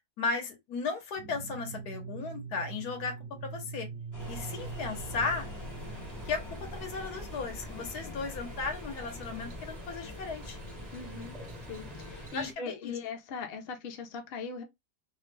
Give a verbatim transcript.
Mas não foi pensando essa pergunta em jogar a culpa pra você, e sim pensar que a culpa talvez era dos dois, que vocês dois entraram num relacionamento querendo coisas diferentes. Uhum, sim. Eu acho E que é bem e isso. e essa essa ficha só caiu